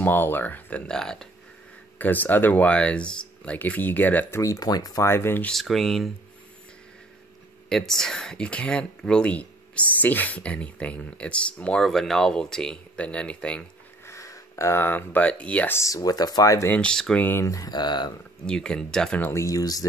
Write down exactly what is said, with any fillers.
smaller than that, because otherwise, like if you get a three point five inch screen, it's you can't really see anything. It's more of a novelty than anything. Uh, but yes, with a five inch screen, uh, you can definitely use this.